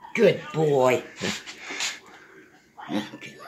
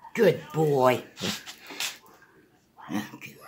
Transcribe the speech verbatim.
Good boy.